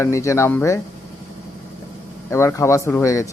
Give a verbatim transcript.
নিচে নামবে। এবার খাওয়া শুরু হয়ে গেছে।